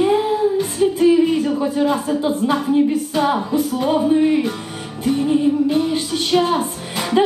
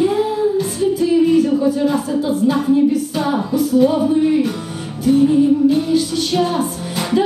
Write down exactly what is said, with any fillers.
Если ты видел хоть раз этот знак в небесах условный, ты не имеешь сейчас